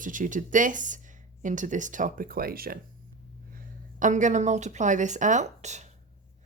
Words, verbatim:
substituted this into this top equation. I'm going to multiply this out.